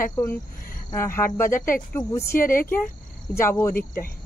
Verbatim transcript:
এখন হাট বাজারটা একটু গুছিয়ে রেখে যাবো ওদিকটায়।